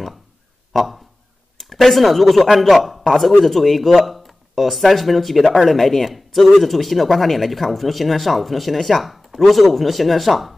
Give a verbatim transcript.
啊。好，但是呢，如果说按照把这个位置作为一个呃三十分钟级别的二类买点，这个位置作为新的观察点来去看，五分钟线段上，五分钟线段下。如果是个五分钟线段上，